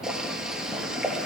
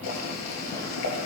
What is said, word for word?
(no speech)